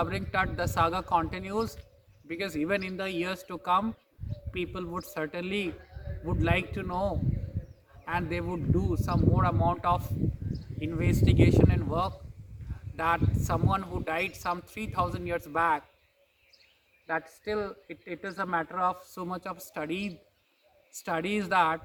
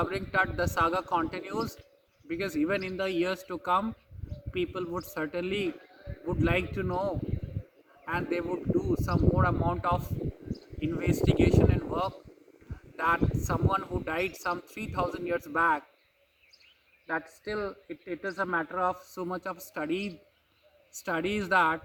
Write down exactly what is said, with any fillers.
Tut, the saga continues, because even in the years to come, people would certainly would like to know, and they would do some more amount of investigation and work, that someone who died some three thousand years back, that still it, it is a matter of so much of study, studies that